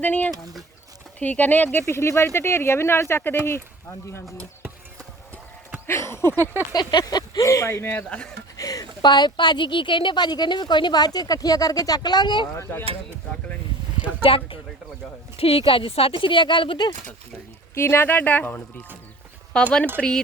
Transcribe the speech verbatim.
ਦੇਣੀ ਆ ਹਾਂਜੀ ਠੀਕ ਆ। ਨੇ ਅੱਗੇ ਪਿਛਲੀ ਵਾਰੀ ਤਾਂ ਢੇਰੀਆਂ ਵੀ ਨਾਲ ਚੱਕਦੇ ਸੀ ਹਾਂਜੀ ਹਾਂਜੀ ਭਾਈ ਮੈਂ ਭਾਈ ਭਾਜੀ ਕੀ ਕਹਿੰਦੇ ਭਾਜੀ ਕਹਿੰਦੇ ਵੀ ਕੋਈ ਨਹੀਂ ਬਾਅਦ ਚ ਇਕੱਠੀਆਂ ਕਰਕੇ ਚੱਕ ਲਾਂਗੇ ਹਾਂ ਚੱਕ ਲੈਣੀ ਚੱਕ ਟਰੈਕਟਰ ਲੱਗਾ ਹੋਇਆ ਠੀਕ ਆ ਜੀ। ਸਤਿ ਸ਼੍ਰੀ ਅਕਾਲ ਪੁੱਤ ਕੀ ਨਾਂ ਤੁਹਾਡਾ? ਪਵਨਪ੍ਰੀਤ ਪਵਨਪ੍ਰੀਤ